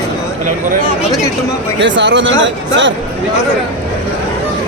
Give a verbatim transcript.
sir വന്നിട്ടുണ്ട് sir